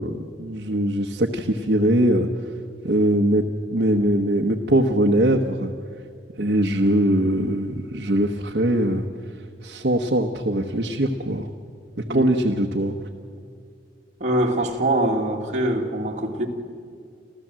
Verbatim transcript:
Je, je sacrifierai euh, euh, mes, mes- mes- mes- mes pauvres lèvres et je, je le ferai euh, sans, sans trop réfléchir, quoi. Mais qu'en est-il de toi? Euh, franchement, euh, après, euh, pour ma copine.